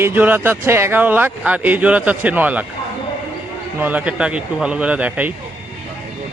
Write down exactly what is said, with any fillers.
এই জোড়া চাচ্ছে এগারো লাখ আর এই জোড়া চাচ্ছে নয় লাখ। নয় লাখের টাকা একটু ভালো করে দেখাই।